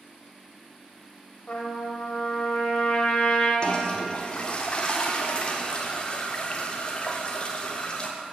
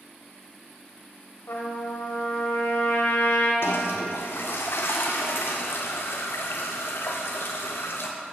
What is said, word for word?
(no speech)